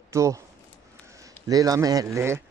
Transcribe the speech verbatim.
le lamelle